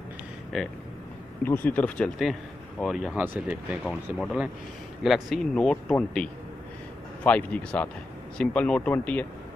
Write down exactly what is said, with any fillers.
दूसरी तरफ चलते हैं और यहाँ से देखते हैं कौन से मॉडल हैं। Galaxy note twenty five G के साथ है, सिंपल नोट ट्वेंटी है।